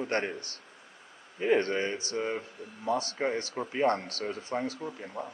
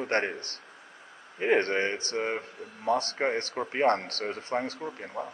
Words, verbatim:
what that is. It is. A, it's a Mosca Escorpion, so it's a flying scorpion. Wow.